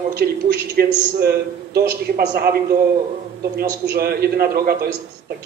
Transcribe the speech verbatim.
chcieli puścić, więc doszli chyba z Zachawim do, do wniosku, że jedyna droga to jest taki